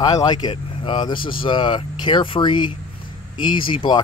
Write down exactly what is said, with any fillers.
I like it. Uh, this is uh, carefree, easy block.